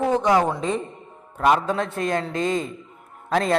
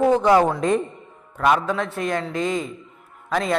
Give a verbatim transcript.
ఎక్కువగా ఉండి ప్రార్థన చేయండి అని